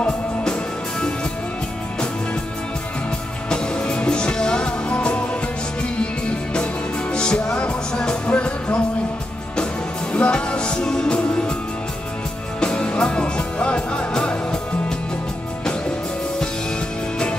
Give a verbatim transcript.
Siamo vestiti, siamo sempre noi, lassù. Vamos, vai, vai, vai.